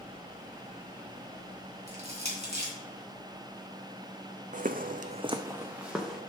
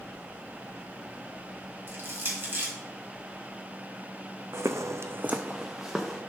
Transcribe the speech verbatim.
(no speech)